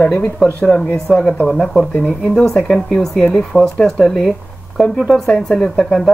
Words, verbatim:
Study with ಪರಶುರಾಮ್ಗೆ ಸ್ವಾಗತವನ್ನ ಕೋರ್ತೀನಿ. Into second P U C ಅಲ್ಲಿ first test ಅಲ್ಲಿ computer science ಅಲ್ಲಿ ಇರ್ತಕ್ಕಂಥ